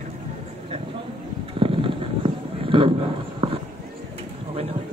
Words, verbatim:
Hello.